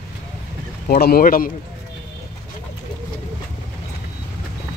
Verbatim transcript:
പോടാ മൂവിടാ മൂവ്